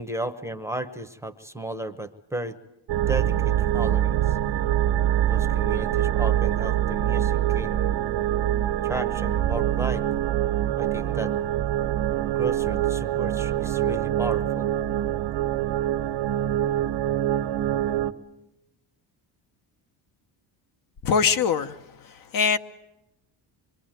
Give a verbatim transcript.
The opium artists have smaller but very dedicated followings. Those communities often help the music gain traction worldwide. I think that grassroots support is really powerful. For sure. And